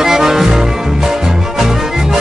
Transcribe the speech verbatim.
(no speech)